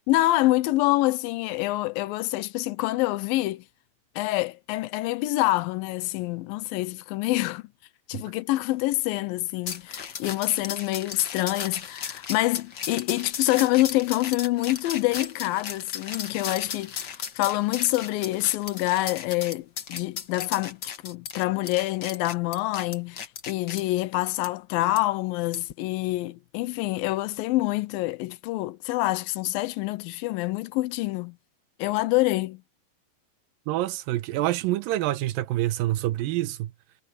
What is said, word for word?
Não, é muito bom, assim, eu, eu gostei, tipo assim, quando eu vi, é, é, é meio bizarro, né, assim, não sei, você fica meio, tipo, o que tá acontecendo, assim, e umas cenas meio estranhas, mas, e, e, tipo, só que ao mesmo tempo é um filme muito delicado, assim, que eu acho que fala muito sobre esse lugar, é, de, da família, tipo, pra mulher, né, da mãe, e de repassar traumas e, enfim, eu gostei muito. E, tipo, sei lá, acho que são sete minutos de filme, é muito curtinho. Eu adorei. Nossa, que- eu acho muito legal a gente estar conversando sobre isso,